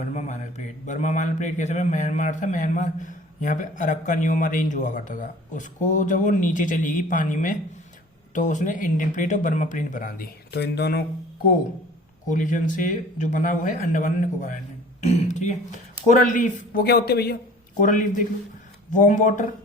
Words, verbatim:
Burma minor plate. Burma minor plate कैसे में Myanmar था, म्यांमार यहाँ पे अरक्का न्यूमा रेंज हुआ करता था, उसको जब वो नीचे चली गई पानी में तो उसने इंडियन प्लेट और बर्मा प्लेट बना दी। तो इन दोनों को कोलिजन से जो बना हुआ है अंडमान निकोबार आइलैंड। ठीक है, कोरल रीफ वो क्या होते हैं भैया, कोरल रीफ देख लो, वार्म वाटर